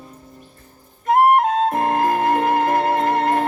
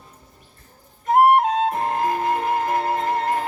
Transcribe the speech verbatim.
(no speech)